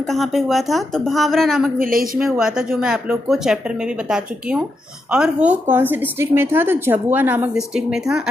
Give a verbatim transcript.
कहाँ पे हुआ था? तो भावरा नामक विलेज में हुआ था, जो मैं आप लोग को चैप्टर में भी बता चुकी हूँ। और वो कौन से डिस्ट्रिक्ट में था? तो झाबुआ नामक डिस्ट्रिक्ट में था।